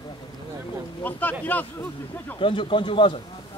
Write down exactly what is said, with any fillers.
Ostatni raz wyrzucić, Piotr! Kądziu, Kądziu, uważaj.